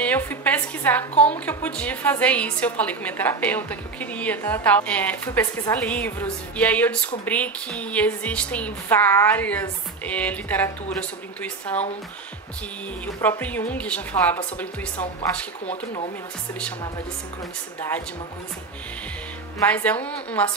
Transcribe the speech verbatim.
Eu fui pesquisar como que eu podia fazer isso. Eu falei com minha terapeuta que eu queria, tal, tal. É, fui pesquisar livros. E aí eu descobri que existem várias é, literaturas sobre intuição, que o próprio Jung já falava sobre intuição, acho que com outro nome, não sei se ele chamava de sincronicidade, uma coisa assim. Mas é um, um assunto